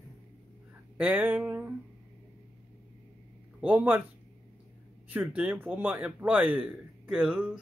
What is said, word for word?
and how much shooting for my employee girls